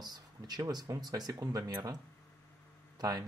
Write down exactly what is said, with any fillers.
Включилась функция секундомера, таймер.